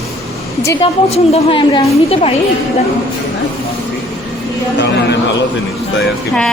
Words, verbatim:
যেটা পছন্দ হয় আমরা নিতে পারি। দেখো ভালো জিনিস তাই আর কি। হ্যাঁ